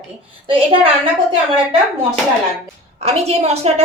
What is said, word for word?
তো এটা রান্না করতে আমার একটা মশলা লাগবে। আমি যে মশলাটা